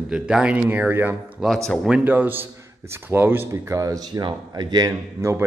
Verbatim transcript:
The dining area, lots of windows. It's closed because, you know, again, nobody